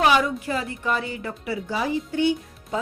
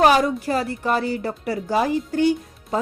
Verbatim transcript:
ಆರೋಗ್ಯಾಧಿಕಾರಿ ಡಾಕ್ಟರ್ ಗಾಯತ್ರಿ